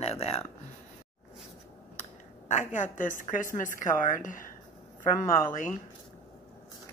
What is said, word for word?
know that. I got this Christmas card from Molly.